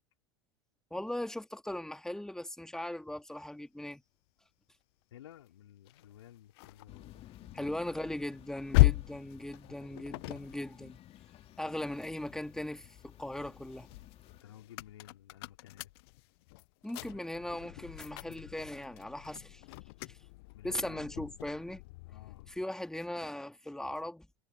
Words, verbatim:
والله شفت اكتر من محل، بس مش عارف بقى بصراحة اجيب منين. هنا من حلوان ممكن. حلوان غالي جدا جدا جدا جدا جدا، اغلى من اي مكان تاني في القاهرة كلها. انت ناوي تجيب منين، من انا مكان هنا؟ ممكن من هنا وممكن من محل تاني، يعني على حسب. من لسه اما نشوف، فاهمني. اه. في واحد هنا في العرب